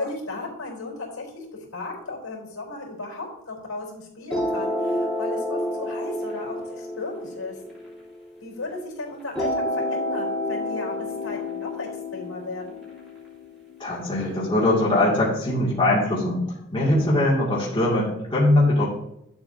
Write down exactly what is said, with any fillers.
Da hat mein Sohn tatsächlich gefragt, ob er im Sommer überhaupt noch draußen spielen kann, weil es oft zu heiß oder auch zu stürmisch ist. Wie würde sich denn unser Alltag verändern, wenn die Jahreszeiten noch extremer werden? Tatsächlich, das würde unseren Alltag ziemlich beeinflussen. Mehr Hitzewellen oder Stürme die könnten dann bedrohen.